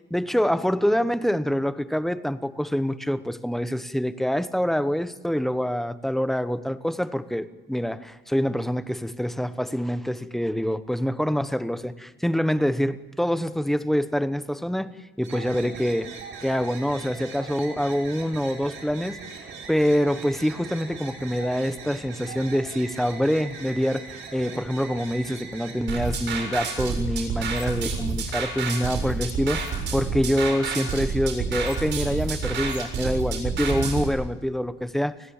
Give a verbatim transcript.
De hecho, afortunadamente dentro de lo que cabe, tampoco soy mucho, pues como dices, así de que a esta hora hago esto y luego a tal hora hago tal cosa, porque mira, soy una persona que se estresa fácilmente, así que digo, pues mejor no hacerlo, sé. Simplemente decir, todos estos días voy a estar en esta zona y pues ya veré qué, qué hago, ¿no? O sea, si acaso hago uno o dos planes, pero pues sí, justamente como que me da esta sensación de si sabré mediar, eh, por ejemplo, como me dices de que no tenías ni datos ni manera de comunicarte ni nada por el estilo, porque yo siempre he sido de que, ok, mira, ya me perdí, ya, me da igual, me pido un Uber o me pido lo que sea